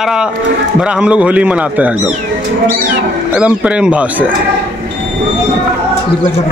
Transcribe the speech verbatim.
भरा हम लोग होली मनाते हैं एकदम एकदम प्रेम भाव से।